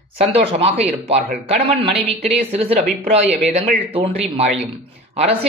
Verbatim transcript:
சந்தோஷமாக இருப்பார்கள். கணவன் மனைவிக்கிடையே சிறு சிறு அபிப்பிராய வேதங்கள் தோன்றி மறையும். அரசியல்